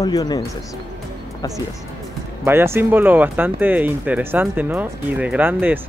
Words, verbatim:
Los leonenses, así es. Vaya símbolo bastante interesante, ¿no? Y de grandes